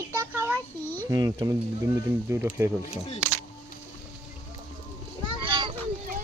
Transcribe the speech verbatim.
এটা খাওয়াছি হুম তুমি তুমি তুমি দুটো খেয়ে ফেলছো